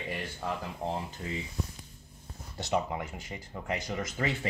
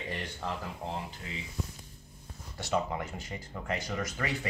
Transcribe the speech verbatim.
is add them onto the stock management sheet. Okay, so there's three